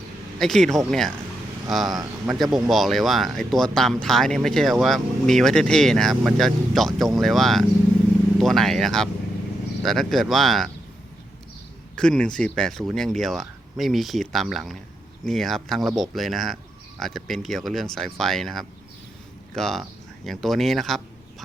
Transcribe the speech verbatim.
ไอ้ขีดหกเนี่ยมันจะบ่งบอกเลยว่าไอ้ตัวตามท้ายเนี่ยไม่ใช่ว่ามีไว้เท่ๆนะครับมันจะเจาะจงเลยว่าตัวไหนนะครับแต่ถ้าเกิดว่าขึ้นหนึ่งสี่แปดศูนย์อย่างเดียวอ่ะไม่มีขีดตามหลังเนี่ยนี่ครับทั้งระบบเลยนะฮะอาจจะเป็นเกี่ยวกับเรื่องสายไฟนะครับก็อย่างตัวนี้นะครับ